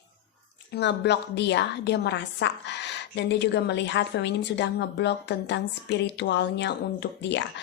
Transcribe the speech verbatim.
ngeblok dia, dia merasa, dan dia juga melihat feminim sudah ngeblok tentang spiritualnya untuk dia.